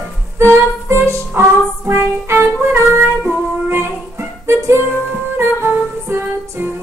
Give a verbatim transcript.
The fish all sway, and when I will ray, the tuna hums a tune.